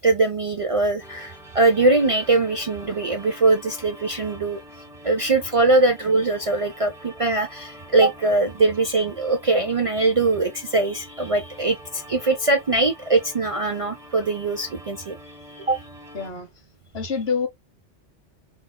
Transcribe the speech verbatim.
after the meal, or uh, during night time we shouldn't be, before the sleep we shouldn't do, uh, we should follow that rules also. Like uh, people have, like uh, they'll be saying, okay, even I'll do exercise, but it's if it's at night, it's not, uh, not for the use, we can say. Yeah, I should do